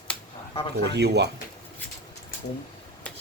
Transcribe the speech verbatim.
โหฮิวอ่ะคุ้ม